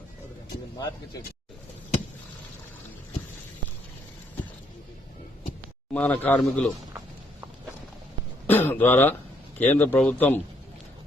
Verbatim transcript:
నిర్మాణ కార్మికులు ద్వారా కేంద్ర ప్రభుత్వం